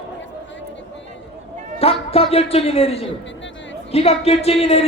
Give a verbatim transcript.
각각 결정이 내리지고 기각 결정이 내리